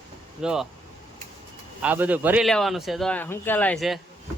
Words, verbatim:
જો આ બધું ભરી લેવાનું છે. તો હંકેલાય છે